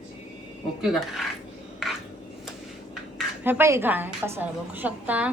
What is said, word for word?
Okay का? हे पाहिजे काय पसारा बघू शकता.